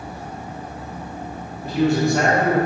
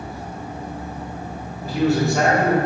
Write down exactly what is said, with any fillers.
But he was exactly